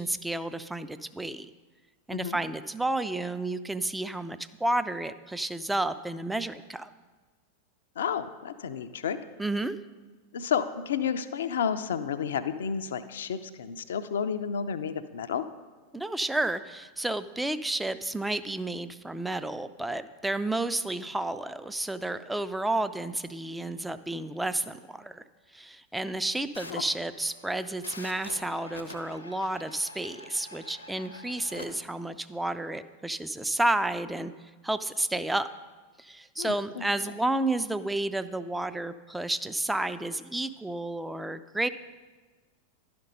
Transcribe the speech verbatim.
scale to find its weight. And to find its volume, you can see how much water it pushes up in a measuring cup. Oh, that's a neat trick. Hmm. So, can you explain how some really heavy things like ships can still float even though they're made of metal? No, sure. So big ships might be made from metal, but they're mostly hollow, so their overall density ends up being less than water. And the shape of the ship spreads its mass out over a lot of space, which increases how much water it pushes aside and helps it stay up. So, as long as the weight of the water pushed aside is equal or greater